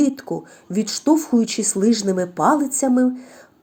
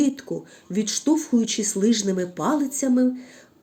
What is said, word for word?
відштовхуючись лижними палицями